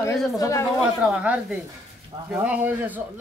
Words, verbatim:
A veces nosotros vamos a trabajar de debajo de ese sol.